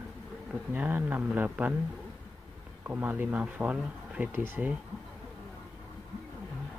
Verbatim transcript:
outputnya enam puluh delapan koma lima volt V D C.